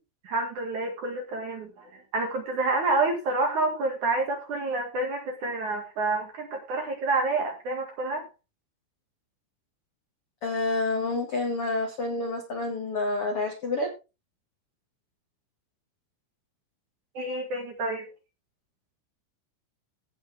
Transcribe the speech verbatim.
الحمد لله كله تمام. انا كنت زهقانه قوي بصراحه، وكنت عايزه ادخل فيلم في السينما، فممكن تقترحي كده عليا افلام ادخلها؟ آه، ممكن آه، فيلم مثلا آه، رعاية كبرت. ايه ايه تاني طيب؟